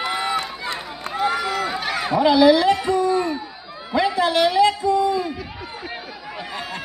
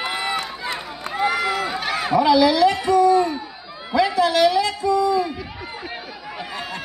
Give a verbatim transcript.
¡Órale, Lecu! ¡Cuéntale, Lecu!